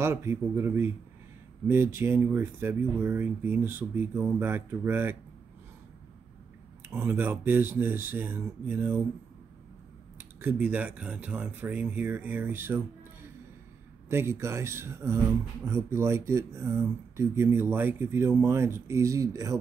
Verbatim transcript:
A lot of people are going to be mid-January, February. Venus will be going back direct on about business, and you know, could be that kind of time frame here, Aries. So thank you guys. um, I hope you liked it. Um, do give me a like if you don't mind. It's easy to help